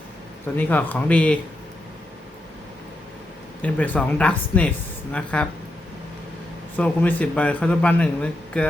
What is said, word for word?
ตัวนี้ก็ของดีเป็นไปสอง Darkness นะครับโซคุมิสิบใบคาร์บันหนึ่งแล้วก็